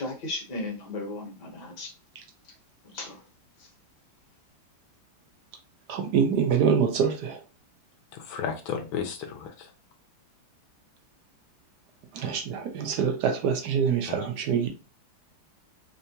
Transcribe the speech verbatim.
Turkish uh, number one Manhattan. Mozart. خب این این بدون موزارته. تو فرکتال بیس دروت. نشنیدم. این صدا قطع و بس میشه نمیفهمم چی میگی.